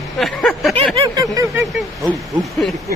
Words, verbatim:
Oh, oh.